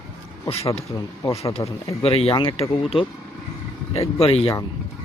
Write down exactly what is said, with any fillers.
অসাধারণ অসাধারণ, একবারে ইয়াং একটা কবুতর, একবারে ইয়াং।